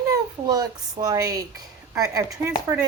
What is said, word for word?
kind of looks like I, I've transferred it